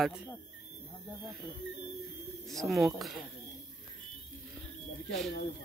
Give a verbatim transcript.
Smoke.